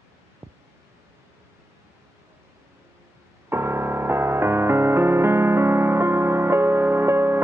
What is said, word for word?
(no speech)